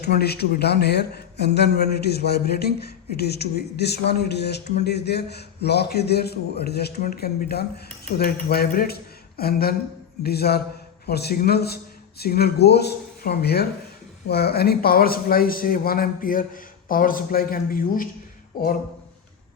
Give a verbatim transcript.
adjustment is to be done here, and then when it is vibrating, it is to be this one, it is adjustment is there, lock is there, so adjustment can be done so that it vibrates. And then these are for signals. Signal goes from here. Uh, any power supply, say one ampere power supply can be used, or